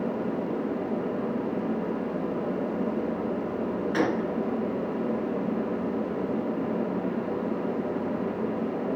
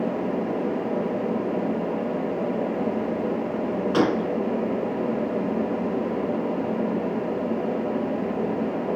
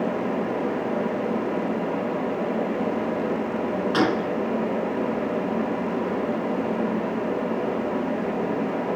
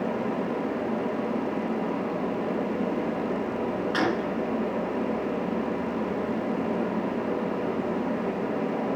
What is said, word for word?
(no speech)